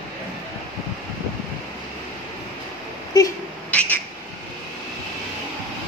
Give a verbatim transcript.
Ih.